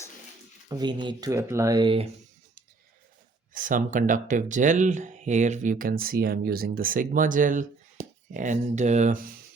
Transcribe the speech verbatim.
we need to apply some conductive gel. Here you can see I'm using the Sigma gel, and uh,